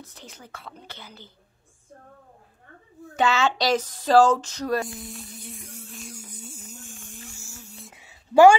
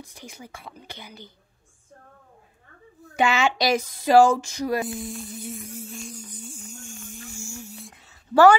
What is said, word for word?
It tastes like cotton candy. That is so true. Boy.